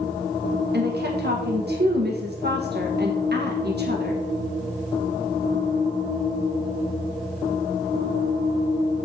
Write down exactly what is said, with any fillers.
And they kept talking to Missus Foster and at each other.